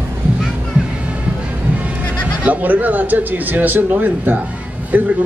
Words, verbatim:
La Morena Dacha, generación noventa, es reconocida.